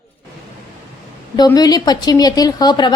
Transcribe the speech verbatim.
डोंबिवली पश्चिम येथील ह प्रभाग